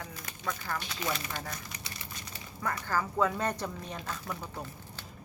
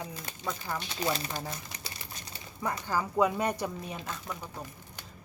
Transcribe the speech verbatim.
มะขามกวนค่ะนะมะขามกวนแม่จำเนียนอ่ะมันผสม